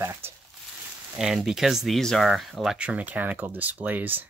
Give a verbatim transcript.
effect. And because these are electromechanical displays,